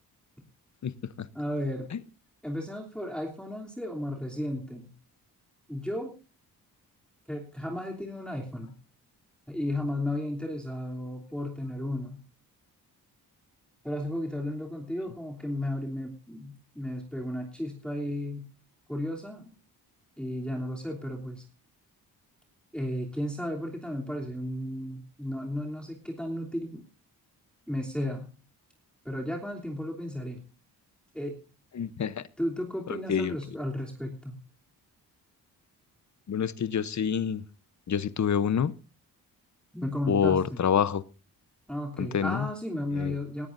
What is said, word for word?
A ver, empecemos por iPhone once o más reciente. Yo que jamás he tenido un iPhone y jamás me había interesado por tener uno. Pero hace poquito hablando contigo, como que me, abrí- me, me despegó una chispa ahí curiosa y ya no lo sé, pero pues eh, quién sabe, porque también parece un... No, no, no sé qué tan útil me sea, pero ya con el tiempo lo pensaré. Eh, ¿tú, tú qué Ok, opinas al, res- ok. al respecto? Bueno, es que yo sí, yo sí tuve uno Me por comentaste. trabajo, Ah, ok. conté, Ah, ¿no? sí, me, me Eh, había, ya